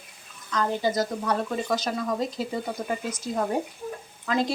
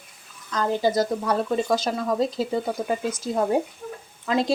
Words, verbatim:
আর এটা যত ভালো করে কষানো হবে খেতেও ততটা টেস্টি হবে। অনেকে